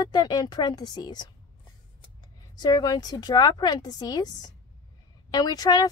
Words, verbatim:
put them in parentheses. So we're going to draw parentheses, and we try to